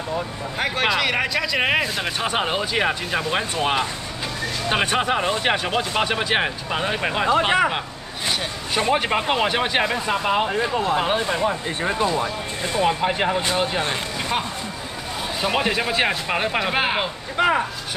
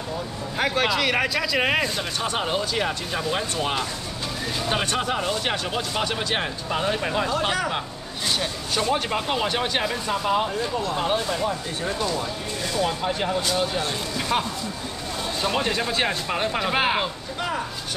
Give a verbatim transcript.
海龟翅来吃一个。这个叉叉就好吃啊，真正无敢传啊。这个叉叉就好吃，上无一包什么吃？一百到一百块，一包一百。谢谢。上无一包讲完什么吃？变三包，一百到一百块。你想要讲完？你讲完歹吃，还佫真好吃呢。哈。上无一个什么吃？一百到一百块。一百。一百。